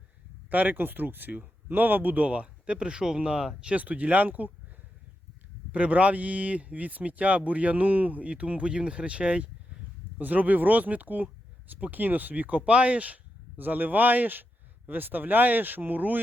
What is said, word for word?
та реконструкцію. Нова будова. Ти прийшов на чисту ділянку, прибрав її від сміття, бур'яну і тому подібних речей, зробив розмітку, спокійно собі копаєш, заливаєш, виставляєш, муруєш.